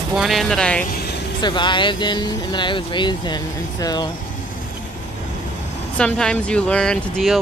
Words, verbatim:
born in, that I survived in, and that I was raised in. And so sometimes you learn to deal